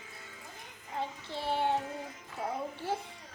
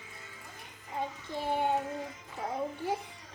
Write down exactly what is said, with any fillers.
I can hold this.